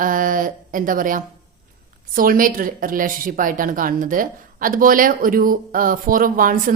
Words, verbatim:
എന്താ പറയുക soulmate relationship ആയിട്ടാണ് കാണുന്നത്. അതുപോലെ ഒരു ഫോർ ഓഫ് വാൺസ്